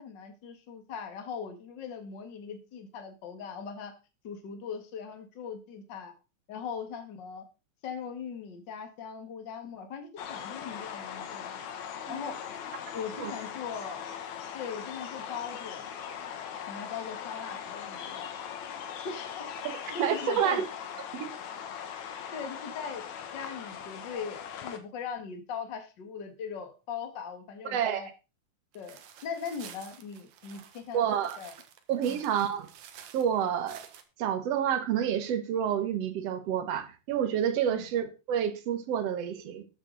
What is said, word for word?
很难吃的蔬菜，然后我就是为了模拟那个荠菜的口感，我把它煮熟剁碎，然后是猪肉荠菜，然后像什么鲜肉玉米加香菇加木耳，反正就是反正就是很多种东西。然后我经常做，对我经常做包子，然后包括烧腊之类的。还是辣。对，就是在家里绝对就是不会让你糟蹋食物的这种方法，我反正对。对，那那你呢？你你偏向我我平常做饺子的话，可能也是猪肉玉米比较多吧，因为我觉得这个是会出错的类型。